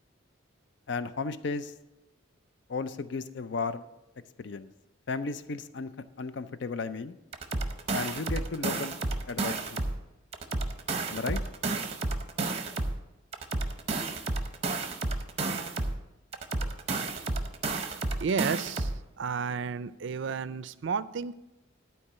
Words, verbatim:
And homestays also gives a warm experience. Families feels un- uncomfortable, I mean, and you get to local advice too. Am I right? Yes, and even small thing